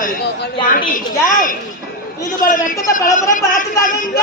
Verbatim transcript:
ஏண்டி ஏய் இது போல வெக்கத்தை பலமுறை பார்த்துட்டாங்க.